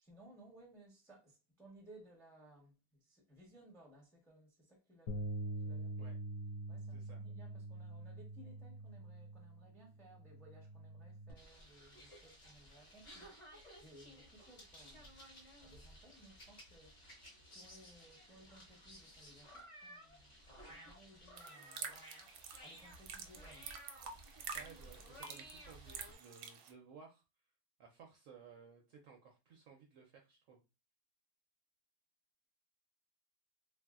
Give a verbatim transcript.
Sinon, non, oui, mais ça, ton idée de la vision board, hein, c'est ça que tu l'avais appelé. Ouais, ouais, ça me dit bien parce qu'on a, on a des petits détails qu'on aimerait, qu'on aimerait bien faire, des voyages qu'on aimerait faire, des, des choses qu'on aimerait accomplir, des, des petites choses qu'on aimerait faire, mais je pense que si on les, si on les concrétise, ils sont déjà on aimerait aider à, à les concrétiser. C'est de, de, de voir. À force, euh, tu sais, t'as encore plus envie de le faire, je trouve.